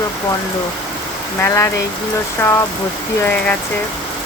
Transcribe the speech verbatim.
পড়লো। মেলার এইগুলো সব ভর্তি হয়ে গেছে।